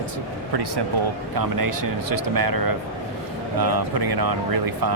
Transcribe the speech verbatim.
It's a pretty simple combination. It's just a matter of uh, putting it on really fine.